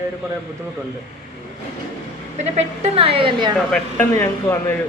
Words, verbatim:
കുറേ ബുദ്ധിമുട്ടുണ്ട്. പിന്നെ പെട്ടെന്നായ കല്യാണം പെട്ടെന്ന് ഞങ്ങൾക്ക് വന്നൊരു